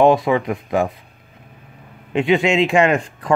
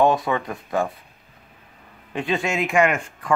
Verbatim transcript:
all sorts of stuff. It's just any kind of car